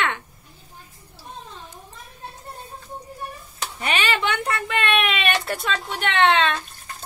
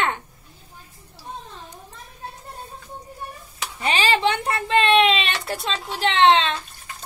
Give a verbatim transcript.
হ্যাঁ বন্ধ থাকবে আজকে ছট পূজা।